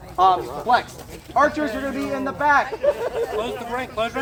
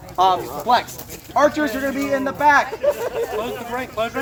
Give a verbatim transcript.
Um, flex. Archers are going to be in the back. Close the break. Close right.